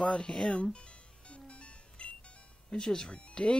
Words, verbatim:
about him. It's just ridiculous.